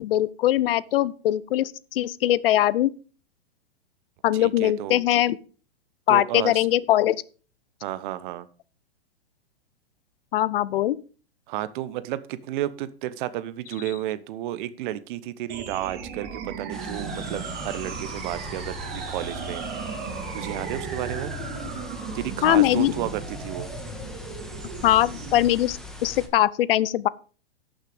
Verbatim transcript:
बिल्कुल, मैं तो बिल्कुल इस चीज के लिए तैयार हूँ। हम लोग ठीक है तो मिलते हैं, तो बातें अ, स- करेंगे कॉलेज। हाँ हाँ हाँ। हाँ हाँ, बोल। हाँ तो मतलब कितने लोग तो तेरे साथ अभी भी जुड़े हुए हैं? तो वो एक लड़की थी तेरी राज करके, पता नहीं क्यों मतलब हर लड़के से बात किया करती थी कॉलेज में। तुझे याद है उसके बारे में? तेरी हाँ खास मेरी दोस्त हुआ करती थी वो। हाँ, पर मेरी उस, उससे काफी टाइम से बात